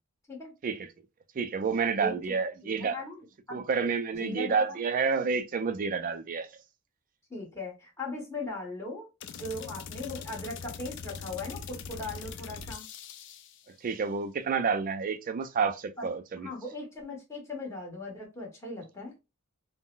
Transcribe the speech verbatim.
ठीक है। ठीक है ठीक है ठीक है, वो मैंने डाल एक दिया है, चम्मच घी घी डाल, डाला। इस अब कुकर में मैंने जीरा घी डाल डाला। दिया है और एक चम्मच जीरा डाल दिया है। ठीक है। अब इसमें डाल लो जो आपने वो अदरक का पेस्ट रखा हुआ है ना, उसको डाल लो थोड़ा सा। ठीक है, वो कितना डालना है, एक चम्मच, हाफ और हाँ, चम्मच? वो एक चम्मच एक चम्मच डाल दो, अदरक तो अच्छा ही लगता है।